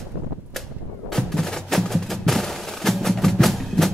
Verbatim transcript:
(no speech)